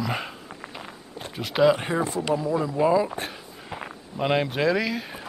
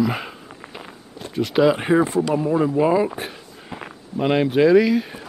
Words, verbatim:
Just out here for my morning walk. My name's Eddie.